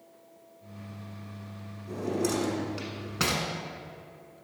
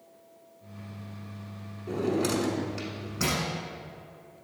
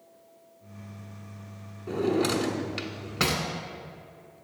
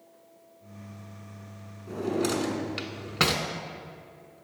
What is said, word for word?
(no speech)